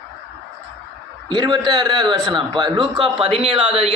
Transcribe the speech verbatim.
இருபத்தி ஆறாவது வசனம், லூக்கா பதினேழாவது